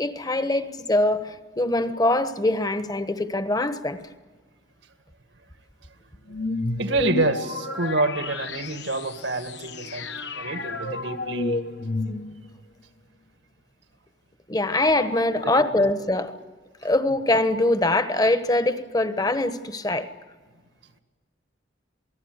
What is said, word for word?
It highlights the human cost behind scientific advancement. It really does. School art did an amazing job of balancing the scientific narrative with the deeply Yeah, I admire authors uh, who can do that. Uh, It's a difficult balance to strike.